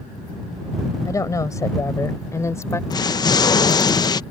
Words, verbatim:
I don't know, said Robert, and inspected